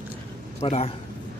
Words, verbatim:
para